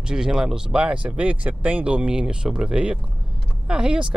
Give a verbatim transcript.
dirigindo lá nos bairros, você vê que você tem domínio sobre o veículo, arrisca.